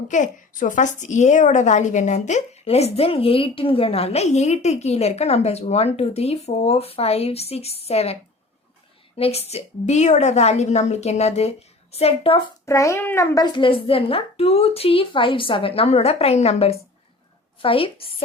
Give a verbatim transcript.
Okay, so first ஏயோட value என்னது less than எயிட்டுங்கிறனால eight கீழே இருக்க numbers one two three four five six seven. Next பியோட value நம்மளுக்கு என்னது set of prime numbers less தென்னா two three five seven நம்மளோட prime numbers five